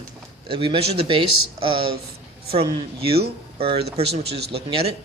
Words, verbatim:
we measure the base of from you, or the person which is looking at it,